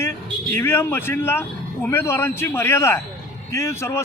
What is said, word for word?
E V M मशीनला उमेदवारांची मर्यादा आहे की सर्व